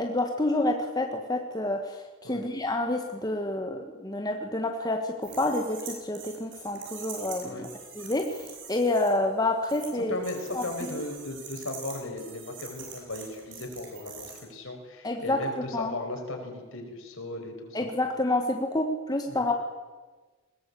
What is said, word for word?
Elles doivent toujours être faites, en fait, heu, qu'il Ouais. y ait un risque de de nappe de nappe phréatique ou pas, les études géotechniques sont toujours, hem, Ouais. réalisées et heu, bah, après Ça c'est permet ça permet de de de savoir les les matériaux qu'on va utiliser pendant la construction et même de savoir la Exactement. stabilité du sol et tout ça. Exactement, c'est beaucoup plus par Ouais. rap